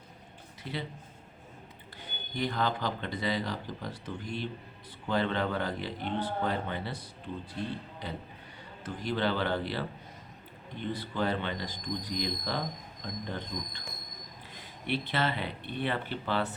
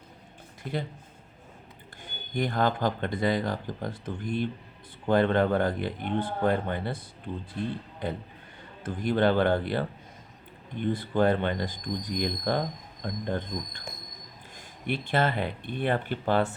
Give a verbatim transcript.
ठीक है, ये हाफ हाफ कट जाएगा आपके पास, तो वी स्क्वायर बराबर आ गया you square minus two G L. तो वी बराबर आ गया you square minus two G L का अंडर रूट। ये क्या है, ये आपके पास